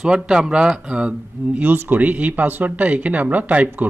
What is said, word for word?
পাসওয়ার্ডটা আমরা ইউজ করি, এই পাসওয়ার্ডটা এখানে আমরা টাইপ করব।